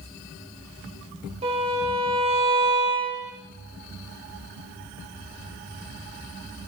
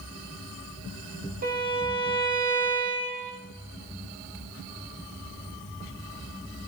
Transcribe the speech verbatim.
(no speech)